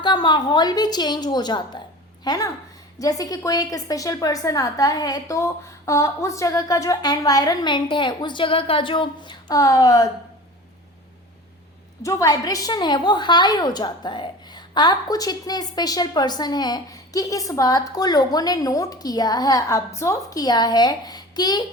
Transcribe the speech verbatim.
का माहौल भी चेंज हो जाता है, है ना। जैसे कि कोई एक स्पेशल पर्सन आता है तो आ, उस जगह का जो एनवायरनमेंट है, उस जगह का जो आ, जो वाइब्रेशन है वो हाई हो जाता है। आप कुछ इतने स्पेशल पर्सन हैं कि इस बात को लोगों ने नोट किया है, ऑब्जर्व किया है कि